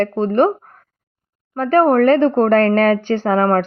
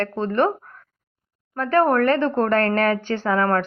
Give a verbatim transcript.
ಕೂದಲು. ಮತ್ತು ಒಳ್ಳೆಯದು ಕೂಡ ಎಣ್ಣೆ ಹಚ್ಚಿ ಸ್ನಾನ ಮಾಡಿಸಿ